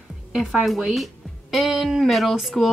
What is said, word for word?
if I wait in middle school,